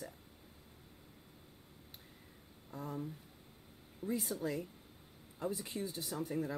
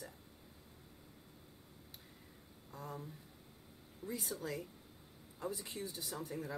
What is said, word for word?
set. Um, recently, I was accused of something that I